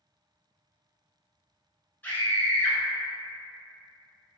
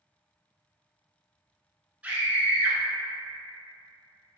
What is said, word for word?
(no speech)